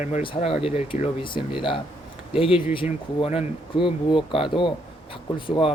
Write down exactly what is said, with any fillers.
삶을 살아가게 될 줄로 믿습니다. 내게 주신 구원은 그 무엇과도 바꿀 수가